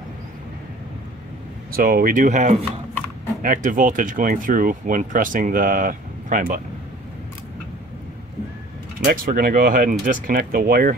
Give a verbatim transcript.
So we do have active voltage going through when pressing the prime button. Next, we're going to go ahead and disconnect the wire